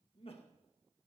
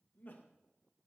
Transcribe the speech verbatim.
No.